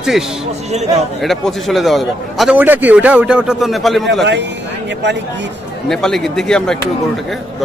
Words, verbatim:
পঁচিশ এটা পঁচিশ হলে দেওয়া যাবে। আচ্ছা ওইটা কি ওইটা ওইটা ওটা তো নেপালির মতো লাগে, নেপালি গির নেপালি গির দেখি আমরা একটু গরুটাকে।